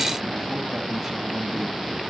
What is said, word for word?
(no speech)